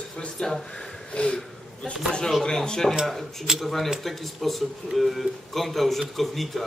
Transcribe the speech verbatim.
Kwestia być może ograniczenia przygotowania w taki sposób konta użytkownika